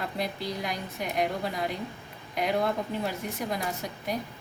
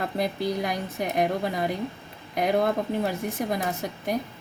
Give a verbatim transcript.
अब मैं P line से एरो बना रही हूँ। एरो आप अपनी मर्ज़ी से बना सकते हैं।